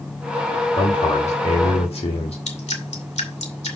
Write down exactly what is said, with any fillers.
Sometimes aliens see him.